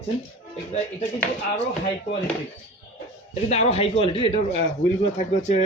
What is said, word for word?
এটা কিন্তু আরো হাই কোয়ালিটি এটা কিন্তু আরো হাই কোয়ালিটি এটার হুইলগুলো থাকবে হচ্ছে